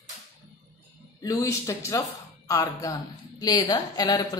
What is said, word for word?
Louis structure of organ లేదా ఎలా represent